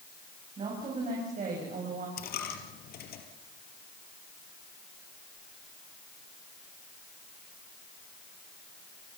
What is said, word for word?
Not till the next day did Oluwa.